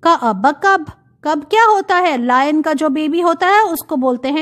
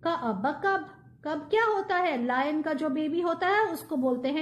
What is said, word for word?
का अब कब, कब क्या होता है, लायन का जो बेबी होता है उसको बोलते हैं